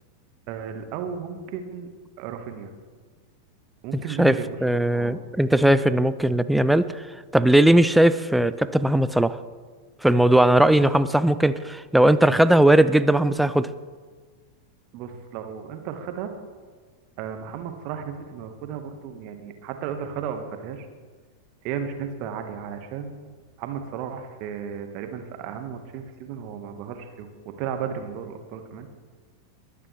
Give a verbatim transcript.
آه، او ممكن رافينيا. انت ممكن مبابي شايف برضه. آه، انت شايف ان ممكن لامين يامال؟ طب ليه ليه مش شايف آه، الكابتن محمد صلاح في الموضوع؟ انا رايي ان محمد صلاح ممكن، لو انتر خدها وارد جدا محمد صلاح ياخدها. بص، لو انتر خدها، آه، محمد صلاح نسبة انه ياخدها برضه، يعني حتى لو انتر خدها او ما خدهاش، هي مش نسبة عالية، علشان محمد صلاح في تقريبا في أهم ماتشين في السيزون هو ما ظهرش فيهم، وطلع بدري من دوري الأبطال كمان.